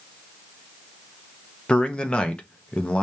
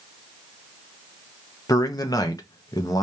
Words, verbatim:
During the night, in line